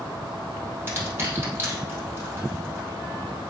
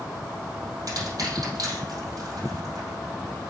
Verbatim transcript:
(no speech)